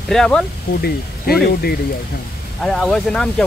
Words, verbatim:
Travel hoodie, hoodie. अरे वैसे नाम क्या